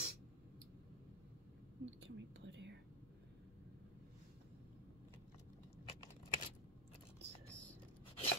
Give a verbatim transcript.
can we put here? What's this?